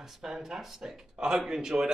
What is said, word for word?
That's fantastic. I hope you enjoyed it.